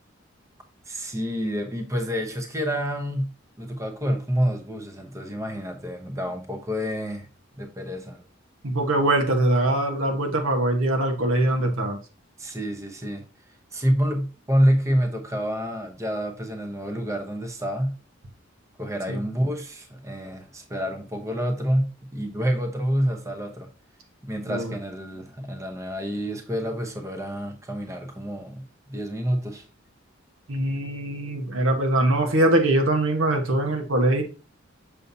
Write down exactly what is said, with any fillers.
Sí, de- y pues de hecho es que era, mm, me tocaba coger como dos buses, entonces imagínate, daba un poco de, de pereza. Un poco de vuelta, te da dar vueltas para poder llegar al colegio donde estabas. Sí, sí, sí. Sí, ponle, ponle que me tocaba ya pues en el nuevo lugar donde estaba, coger Sí. ahí un bus, eh, esperar un poco el otro y luego otro bus hasta el otro. Mientras que Uy, en el, en la nueva ahí escuela pues solo era caminar como diez minutos. mm, era pesado. No, fíjate que yo también cuando estuve en el colegio.